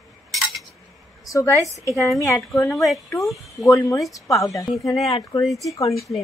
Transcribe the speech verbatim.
So guys এখানে আমি add করে নেবো একটু গোলমরিচ পাউডার, এখানে অ্যাড করে দিচ্ছি কর্নফ্লেক্স।